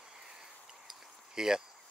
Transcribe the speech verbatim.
here